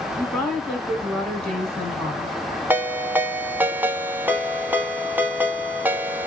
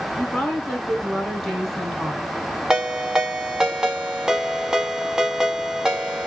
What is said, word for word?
and problems like this water Jameson Hall.